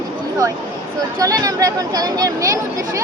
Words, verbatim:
কি হয়। তো চলেন আমরা এখন চ্যালেঞ্জের মেন উদ্দেশ্যে